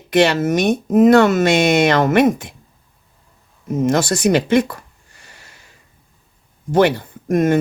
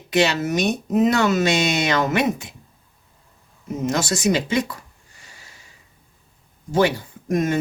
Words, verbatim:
que a mí no me aumente. No sé si me explico. Bueno,